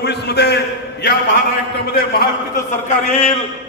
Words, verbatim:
मध्ये या महाराष्ट्रामध्ये महायुतीचं सरकार येईल.